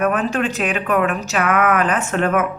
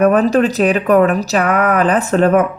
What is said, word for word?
భగవంతుడు చేరుకోవడం చాలా సులభం.